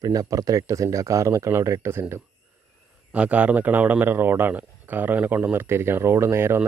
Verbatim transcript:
പിന്നെ അപ്പുറത്തെ എട്ട് സെൻറ്റ്, ആ കാറ് നിൽക്കണ അവിടെ എട്ട് സെൻറ്റും, ആ കാറ് നിൽക്കണ അവിടെ വരെ റോഡാണ്. കാർ അങ്ങനെ കൊണ്ടു നിർത്തിയിരിക്കുകയാണ്. റോഡ് നേരെ വന്ന